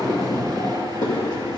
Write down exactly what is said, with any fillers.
(no speech)